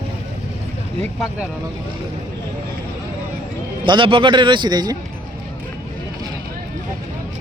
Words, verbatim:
एक पाक द्या दादा. पकड रे रशी त्याची.